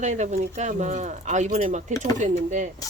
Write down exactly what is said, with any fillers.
다니다 보니까 막 아 이번에 막 대청소 했는데